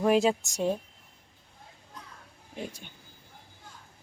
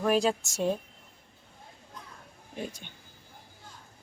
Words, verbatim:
হয়ে যাচ্ছে। এই যে